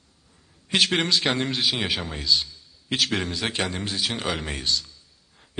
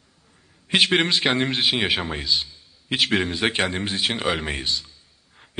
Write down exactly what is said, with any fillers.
Hiçbirimiz kendimiz için yaşamayız. Hiçbirimiz de kendimiz için ölmeyiz.